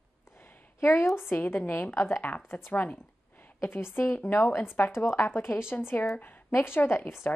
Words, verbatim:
Here you'll see the name of the app that's running. If you see no inspectable applications here, make sure that you've started